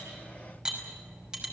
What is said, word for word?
(no speech)